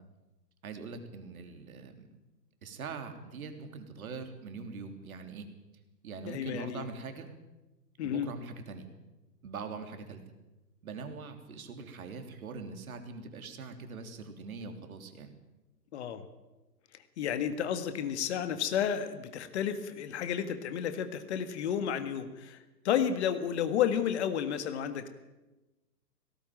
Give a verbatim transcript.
عايز أقول لك إن ال الساعة ديّة ممكن تتغيّر من يوم ليوم، يعني إيه؟ يعني ممكن أيوه، يعني النهارده أعمل إيه؟ حاجة، بُكرة أعمل اهم. حاجة تانية، بعده أعمل حاجة تالتة، بانوّع في أسلوب الحياة في حوار إن الساعة دي ما تبقاش ساعة كده بس روتينية وخلاص يعني. آه. يعني أنت قصدك إن الساعة نفسها بتختلف الحاجة اللي أنت بتعملها فيها بتختلف يوم عن يوم. طيب لو لو هو اليوم الأول مثلًا وعندك